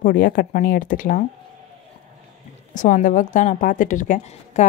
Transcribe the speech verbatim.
பொடியாக கட் பண்ணி எடுத்துக்கலாம். ஸோ அந்த ஒர்க் தான் நான் பார்த்துட்டு இருக்கேன்.